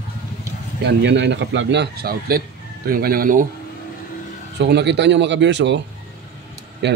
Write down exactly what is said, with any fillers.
Yan, yan ay naka-plug na sa outlet. Ito yung kanyang ano. So kung nakita nyo mga ka-viewers, oh, yan,